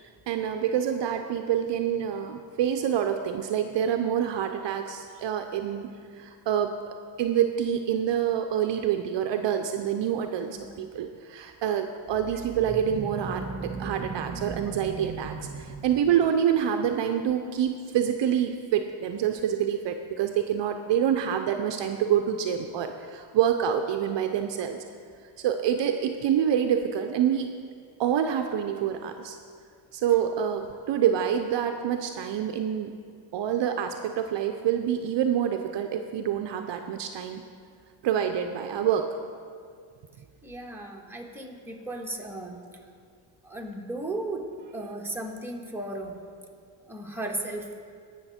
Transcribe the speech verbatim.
and uh, because of that people can uh, face a lot of things, like there are more heart attacks uh, in uh, in the tea in the early twenty or adults, in the new adults of people. Uh, all these people are getting more heart, like heart attacks or anxiety attacks, and people don't even have the time to keep physically fit themselves physically fit, because they cannot they don't have that much time to go to gym or work out even by themselves. So it it can be very difficult, and we all have twenty-four hours. So uh, to divide that much time in all the aspect of life will be even more difficult if we don't have that much time provided by our work. Yeah, I think people uh, uh, do uh, something for uh, herself